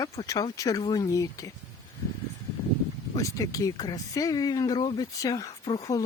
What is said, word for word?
почав червоніти. Ось такий красивий він робиться в прохолодні.